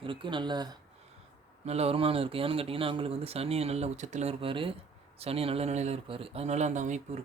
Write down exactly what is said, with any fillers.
இருக்குது. நல்ல நல்ல வருமானம் இருக்குது. ஏன்னு கேட்டிங்கன்னா அவங்களுக்கு வந்து சனி நல்ல உச்சத்தில் இருப்பார், சனி நல்ல நிலையில் இருப்பார். அதனால் அந்த அமைப்பு இருக்குது.